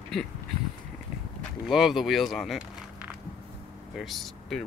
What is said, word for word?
Love the wheels on it. They're, they're